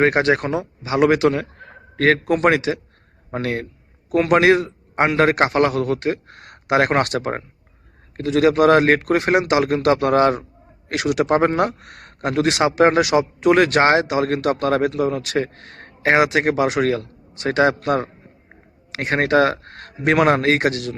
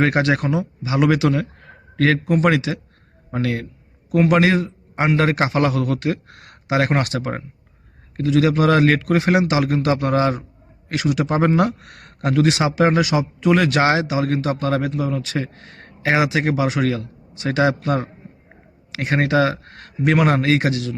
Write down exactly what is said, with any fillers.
কাজে এখনও ভালো বেতনে ডিরেক্ট কোম্পানিতে মানে কোম্পানির আন্ডারে কাফালা হতে তারা এখন আসতে পারেন। কিন্তু যদি আপনারা লেট করে ফেলেন তাহলে কিন্তু আপনারা আর এই সুযোগটা পাবেন না। কারণ যদি সাপ্লাই আন্ডারে সব চলে যায় তাহলে কিন্তু আপনারা বেতন পাবেন হচ্ছে এক হাজার থেকে বারোশো রিয়াল। সেটা আপনার এখানে এটা বেমানান এই কাজের জন্য।